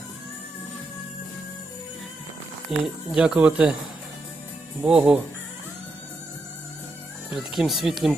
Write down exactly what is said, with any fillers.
І дякувати Богу, при таким світлим